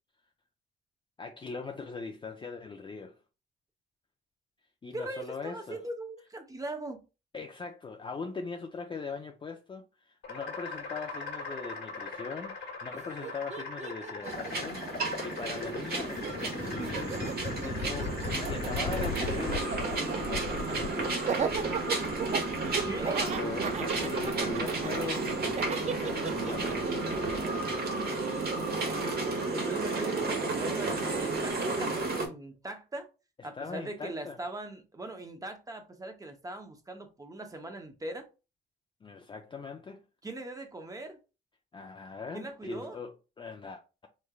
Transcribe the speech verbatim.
a kilómetros de distancia del río. Y ¿Qué no rayos solo estaba haciendo eso, en un acantilado? exacto, aún tenía su traje de baño puesto, no presentaba signos de desnutrición, no presentaba signos de deshidratación, y para la niña, eso se acababa de ocurrir esta mañana. Cuando se vio el cielo despejado. Intacta, a Estaba pesar de que la intacta. estaban, bueno, intacta, a pesar de que la estaban buscando por una semana entera. Exactamente. ¿Quién le dio de comer? ¿Quién Ah, la y cuidó? esto, anda.